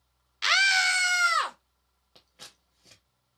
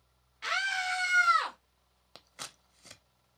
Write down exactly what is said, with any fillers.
(no speech)